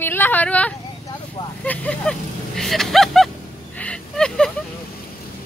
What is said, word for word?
Mila harua.